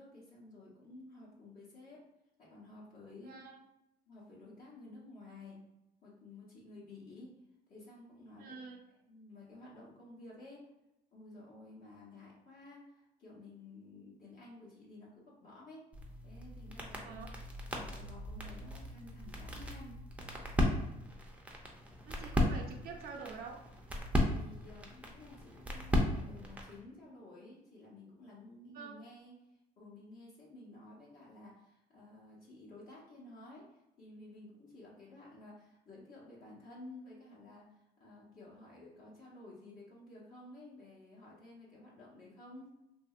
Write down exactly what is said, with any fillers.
thì xong rồi cũng họp cùng với sếp, lại còn họp với họp với đối tác người nước ngoài, một một chị người Bỉ. Thế xong cũng nói ừ. về cái hoạt động công việc ấy. Ôi dồi ôi mà ngại quá, kiểu mình tiếng Anh của chị thì nó cứ bập bõm ấy. Thế thì mình vào công việc nó căng thẳng dã man. Chị không phải trực tiếp trao đổi đâu. Thì chị chính trao đổi, chỉ là mình cũng là mình ừ. nghe, ừ, mình nghe sếp mình nói với cả là uh, chị đối tác kia nói, thì mình mình cũng chỉ ở cái đoạn là giới thiệu về bản thân, với cả là uh, kiểu hỏi có trao đổi gì về công việc không ấy, về hỏi thêm về cái hoạt động đấy không.